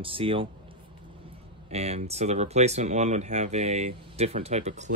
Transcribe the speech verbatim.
seal. And so the replacement one would have a different type of clip.